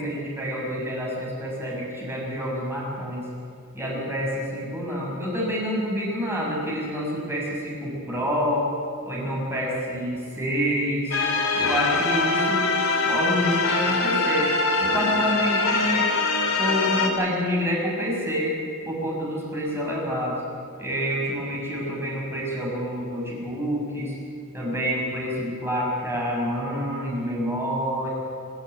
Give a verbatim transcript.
Se a gente pega alguma interação, você percebe que tiveram jogos marcantes. E a do P S cinco não. Eu também não duvido nada que eles lancem o P S cinco Pro ou então o P S seis. Eu acho que isso pode acontecer. Eu particularmente estou com vontade de migrar para o P C por conta dos preços elevados. Eu, ultimamente eu estou vendo o preço de alguns notebooks, também o preço de placa